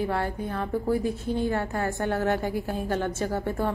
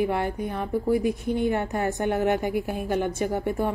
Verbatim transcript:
आए थे, यहाँ पे कोई दिख ही नहीं रहा था, ऐसा लग रहा था कि कहीं गलत जगह पे तो हम